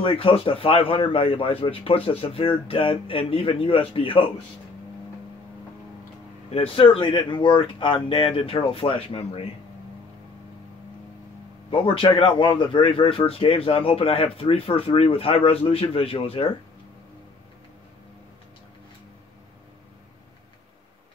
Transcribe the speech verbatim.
close to five hundred megabytes, which puts a severe dent in even U S B host. And it certainly didn't work on NAND internal flash memory. But we're checking out one of the very, very first games, and I'm hoping I have three for three with high-resolution visuals here.